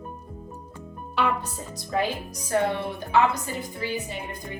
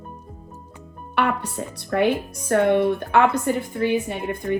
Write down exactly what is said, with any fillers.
opposites, right? So the opposite of three is negative three.